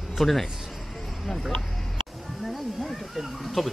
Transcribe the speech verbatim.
取れないです。なんで？食べ